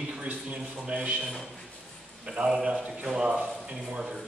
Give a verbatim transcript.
decrease the inflammation, but not enough to kill off any more of your